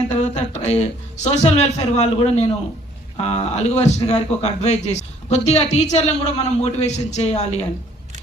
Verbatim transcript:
తర్వాత social welfare వాళ్ళు కూడా నేను అలుగువర్షిణి గారికి ఒక అడ్వైజ్ చేసి కొద్దిగా టీచర్లను కూడా మనం మోటివేషన్ చేయాలి అని.